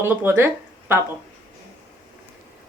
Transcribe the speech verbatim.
பொங்க போது பார்ப்போம்.